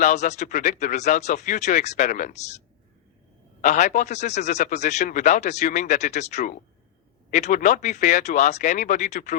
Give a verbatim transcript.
allows us to predict the results of future experiments. A hypothesis is a supposition without assuming that it is true. It would not be fair to ask anybody to prove